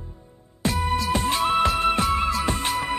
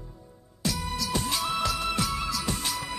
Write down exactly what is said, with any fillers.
(no speech)